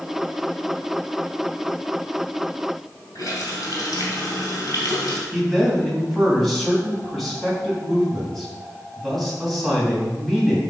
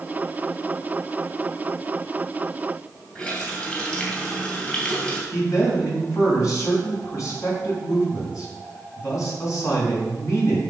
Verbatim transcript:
He then infers certain perspective movements, thus assigning meaning.